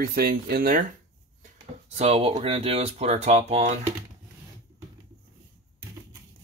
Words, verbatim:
everything in there. So what we're going to do is put our top on.